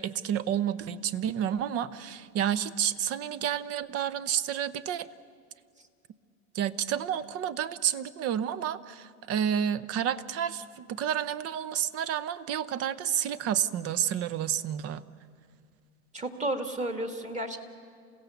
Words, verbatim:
etkili olmadığı için bilmiyorum ama ya hiç samimi gelmiyor davranışları. Bir de ya kitabını okumadığım için bilmiyorum ama eee, karakter bu kadar önemli olmasına rağmen bir o kadar da silik aslında Sırlar Odası'nda. Çok doğru söylüyorsun gerçekten.